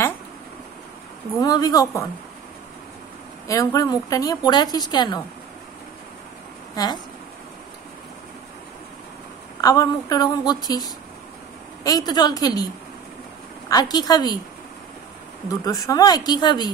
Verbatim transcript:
হ্যাঁ, ঘুমোবি কখন? এরকম করে মুখটা নিয়ে পড়ে আছিস কেন? হ্যাঁ, আবার মুখটা এরকম করছিস। এই তো জল খেলি, আর কি খাবি? দুটোর সময় কি খাবি?